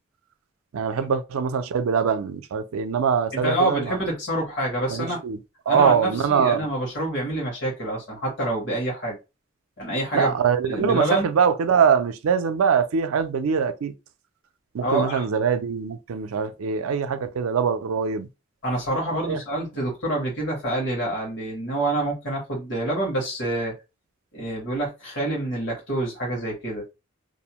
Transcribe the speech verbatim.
يعني بحب اشرب مثلا شاي بلبن مش عارف ايه، انما انت ساده اه كده بتحب ما تكسره بحاجه، بس ماليش انا فيه. انا عن اه ان نفسي انا انا ما بشربه بيعمل لي مشاكل اصلا، حتى لو باي حاجه. يعني اي حاجه لا اللي ب- بيعملوا مشاكل بلبن. بقى وكده مش لازم بقى، في حاجات بديله اكيد. ممكن اه مثلا زبادي، ممكن مش عارف ايه، اي حاجه كده، لبن رايب. انا صراحه برضو اي حاجه. سالت دكتور قبل كده، فقال لي لا، قال لي ان هو انا ممكن اخد لبن بس آه، آه، بيقول لك خالي من اللاكتوز، حاجه زي كده.